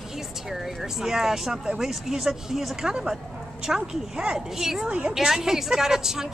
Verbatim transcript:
he's Terry or something. Yeah, something. He's, he's a he's a kind of a chunky head. It's he's, really interesting. And he's got a chunky